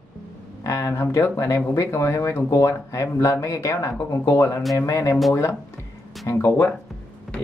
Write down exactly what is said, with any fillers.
À, hôm trước anh em cũng biết mấy, mấy con cua đó, em lên mấy cái kéo nào có con cua là anh em mấy anh em mua lắm, hàng cũ á.